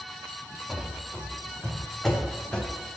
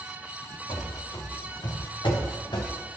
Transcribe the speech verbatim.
(no speech)